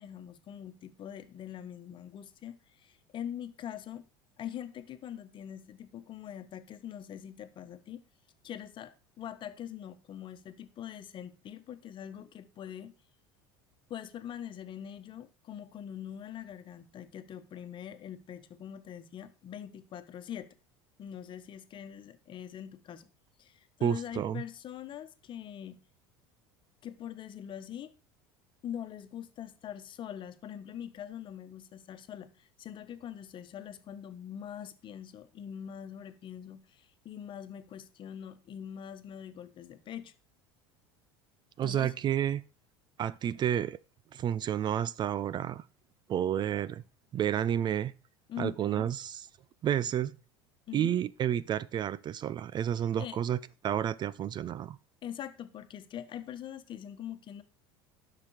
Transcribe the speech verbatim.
manejamos como un tipo de, de la misma angustia. En mi caso, hay gente que cuando tiene este tipo como de ataques, no sé si te pasa a ti, quiere estar, o ataques no, como este tipo de sentir, porque es algo que puede, puedes permanecer en ello como con un nudo en la garganta que te oprime el pecho, como te decía, veinticuatro siete. No sé si es que es, es en tu caso. Entonces hay Justo. personas que, que por decirlo así, no les gusta estar solas. Por ejemplo, en mi caso no me gusta estar sola. Siento que cuando estoy sola es cuando más pienso y más sobrepienso y más me cuestiono y más me doy golpes de pecho. O sea Entonces, que a ti te funcionó hasta ahora poder ver anime ujú, algunas veces ujú, y evitar quedarte sola. Esas son dos eh, cosas que hasta ahora te ha funcionado. exacto, porque es que hay personas que dicen como que no.